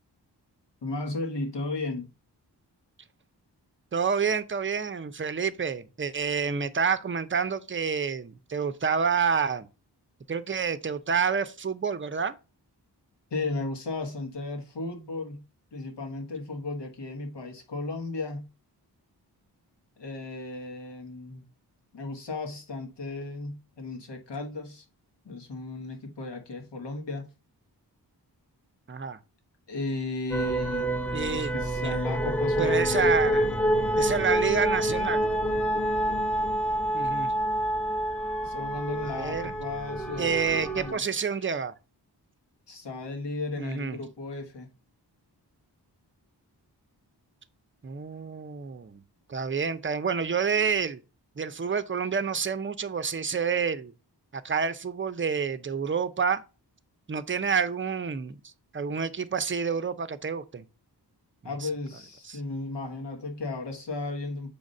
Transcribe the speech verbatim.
¿Cómo vas, Eli? ¿Todo bien? Todo bien, todo bien, Felipe. Eh, me estabas comentando que te gustaba, creo que te gustaba ver fútbol, ¿verdad? Sí, me gusta bastante ver fútbol, principalmente el fútbol de aquí de mi país, Colombia. Eh, Me gusta bastante el Once Caldas, es un equipo de aquí de Colombia, Ajá. y que Y, está en la Copa pero esa, Sudamericana. esa es la Liga Nacional. Ujú. Está jugando en A la ver, Copa eh, ¿qué Sudamericana. posición lleva? Está de líder en el Ujú. grupo F. Mm, está bien, está bien. Bueno, yo del, del fútbol de Colombia no sé mucho, pues sí sé del, acá del fútbol de, de Europa. ¿No tiene algún, algún equipo así de Europa que te guste? Ah, Vamos a pues verlas. imagínate que ahora está viendo